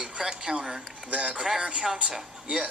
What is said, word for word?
A crack counter that... Crack counter? Yes.